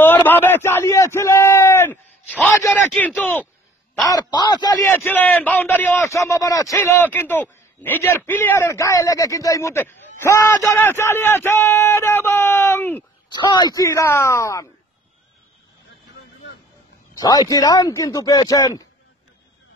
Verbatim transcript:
ভাবে চালিয়েছিলেন, সজোরে কিন্তু তার পা চালিয়েছিলেন, বাউন্ডারি হওয়ার সম্ভাবনা ছিল, কিন্তু নিজের প্লেয়ারের গায়ে লেগে কিন্তু এই মুহূর্তে সজোরে চালিয়েছেন এবং ছয়টি রান ছয়টি রান কিন্তু পেয়েছেন